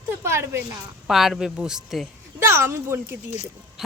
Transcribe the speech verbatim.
পারবে না, পারবে বুঝতে। দাও আমি বোনকে দিয়ে দেবো।